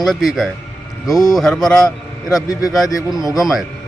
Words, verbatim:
चांगलं पीक आहे. गहू, हरभरा हे रब्बी पीक आहेत, एकूण मोगम आहेत.